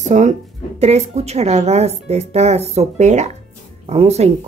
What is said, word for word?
Son tres cucharadas de esta sopera. Vamos a incorporar.